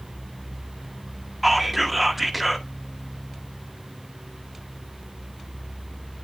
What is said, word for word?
Angulatiker.